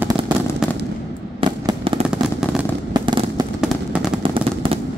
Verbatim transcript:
(no speech)